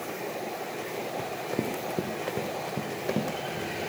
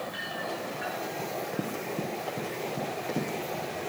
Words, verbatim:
(no speech)